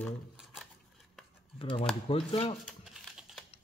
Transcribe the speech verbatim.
Πραγματικότητα